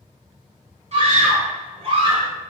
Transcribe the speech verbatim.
(no speech)